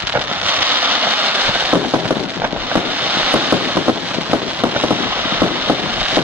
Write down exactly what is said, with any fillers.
(no speech)